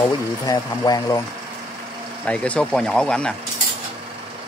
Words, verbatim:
Quý vị tham quan luôn. Đây cái số pho nhỏ của ảnh nè.